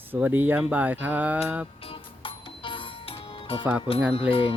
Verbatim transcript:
สวัสดียามบ่ายครับขอฝากผลงานเพลง